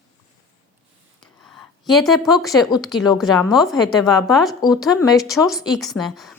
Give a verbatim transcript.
Եթե փոքր է ութ կիլոգրամով, հետևաբար ութը մեր չորս իքսն է,